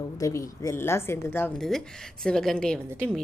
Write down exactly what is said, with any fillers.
உதவி இதெல்லாம் சேர்ந்து தான் வந்தது சிவகங்கையை வந்துட்டு மீ